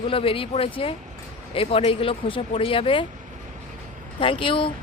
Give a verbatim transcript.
এগুলো বেরিয়ে পড়েছে, এরপরে এইগুলো খোসা পড়ে যাবে। Thank you.